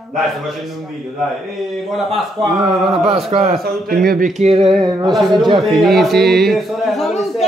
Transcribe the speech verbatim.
Dai, sto facendo un video, dai. E buona Pasqua! Buona Pasqua! Il mio bicchiere non sono già finiti. Salute,